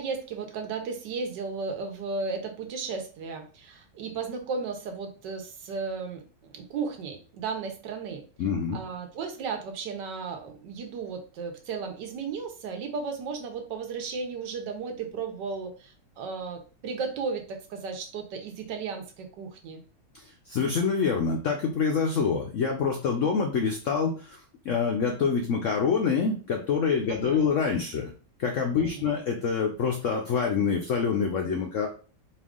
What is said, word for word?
поездки, вот когда ты съездил в в это путешествие и познакомился вот с м, кухней данной страны, Мгм. а, твой взгляд вообще на еду вот э, в целом изменился? Либо, возможно, вот по возвращении уже домой ты пробовал а, приготовить, так сказать, что-то из итальянской кухни? Совершенно верно, так и произошло. Я просто дома перестал э, готовить макароны, которые готовил Мгм. раньше. Как обычно, Мгм. это просто отваренные в соленой воде мака-